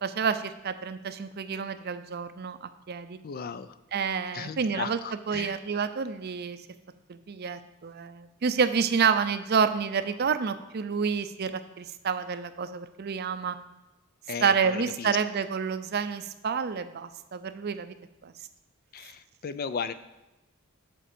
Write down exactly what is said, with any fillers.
Faceva circa trentacinque chilometri al giorno a piedi. Wow, Ehm, un quindi una volta sacco. poi arrivato lì si è fatto il biglietto e più si avvicinavano i giorni del ritorno, più lui si rattristava della cosa, perché lui ama Eh, stare lui capisco. starebbe con lo zaino in spalla e basta, per lui la vita è questa. Per me è uguale.